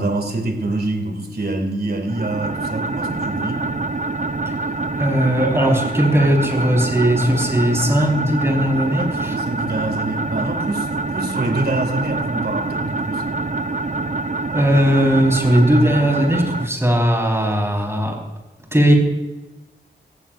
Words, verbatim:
avancées technologiques, donc tout ce qui est lié à l'I A, tout ça, comment est-ce que tu le vis? Euh, alors, sur quelle période? Sur euh, ces, sur ces cinq dix dernières années? Sur ces dix dernières années. Ah non, plus, plus sur les deux dernières années, après on parlera peut-être de plus. Euh, sur les deux dernières années, je trouve ça terrible.